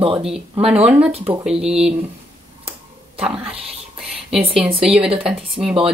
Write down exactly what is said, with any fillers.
body, ma non tipo quelli tamarri. Nel senso, io vedo tantissimi body